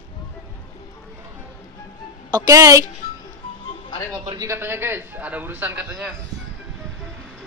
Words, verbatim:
Oke. Okay. Ada yang mau pergi katanya guys, ada urusan katanya.